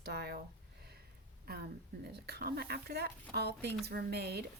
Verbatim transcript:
style. Um, and there's a comma after that. All things were made